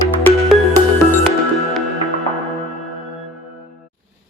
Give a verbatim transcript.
(no speech)